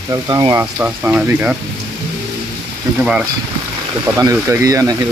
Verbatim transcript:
चलता हूँ आस्ता आस्ता मैं भी घर, क्योंकि बारिश तो पता नहीं रुकेगी या नहीं।